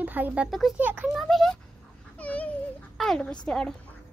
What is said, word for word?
भाई बापे कुछ देखा ना मेरे आलू कुछ